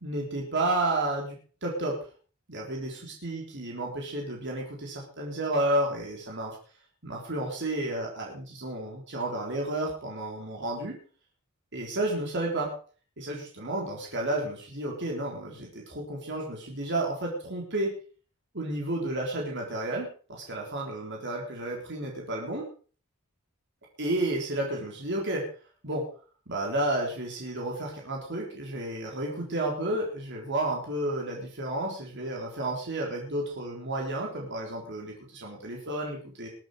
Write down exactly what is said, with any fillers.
n'était pas du top, top. Il y avait des soucis qui m'empêchaient de bien écouter certaines erreurs et ça m'inf m'influençait, heu, à disons, tirant vers l'erreur pendant mon rendu et ça, je ne savais pas et ça, justement, dans ce cas-là, je me suis dit: «OK, non, j'étais trop confiant». Je me suis déjà, en fait, trompé au niveau de l'achat du matériel parce qu'à la fin, le matériel que j'avais pris n'était pas le bon et c'est là que je me suis dit: «OK, bon, bah, là, je vais essayer de refaire qu un truc, je vais réécouter un peu, je vais voir un peu la différence et je vais référencier avec d'autres moyens comme, par exemple, l'écouter sur mon téléphone, l'écouter